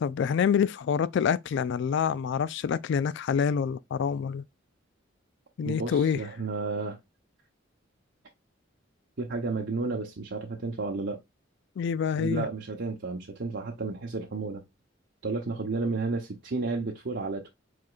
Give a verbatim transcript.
طب هنعمل ايه في حوارات الاكل؟ انا لا ما اعرفش الاكل هناك حلال ولا حرام ولا نيته بص، ايه. احنا في حاجة مجنونة بس مش عارف هتنفع ولا لا. ايه بقى هي؟ لا، مش هتنفع مش هتنفع حتى من حيث الحمولة. تقول لك ناخد لنا من هنا ستين علبة فول على تو.